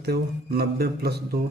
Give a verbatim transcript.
तो नब्बे प्लस दो